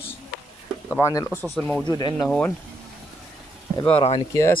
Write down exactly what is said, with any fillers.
طبعا القصص الموجود عندنا هون عبارة عن أكياس